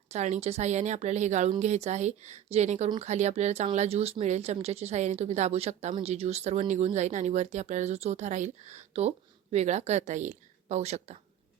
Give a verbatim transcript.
चाळणीच्या साहाय्याने आपल्याला हे गाळून घ्यायचं आहे, जेणेकरून खाली आपल्याला चांगला ज्यूस मिळेल. चमच्याच्या साहाय्याने तुम्ही दाबू शकता, म्हणजे ज्यूस सर्व निघून जाईल आणि वरती आपल्याला जो चोथा राहील तो वेगळा करता येईल. पाहू शकता.